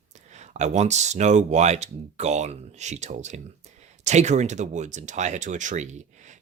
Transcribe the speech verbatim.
"I want Snow White gone," she told him. "Take her into the woods and tie her to a tree.